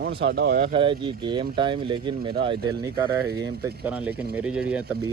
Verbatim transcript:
ਹੁਣ ਸਾਡਾ ਹੋਇਆ ਖੜਾ ਜੀ ਗੇਮ ਟਾਈਮ, ਲੇਕਿਨ ਮੇਰਾ ਅੱਜ ਦਿਲ ਨਹੀਂ ਕਰ ਰਿਹਾ ਗੇਮ ਤੇ ਕਰਾਂ, ਲੇਕਿਨ ਮੇਰੀ ਜਿਹੜੀ ਹੈ ਤਬੀਅਤ